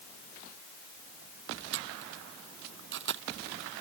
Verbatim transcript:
(no speech)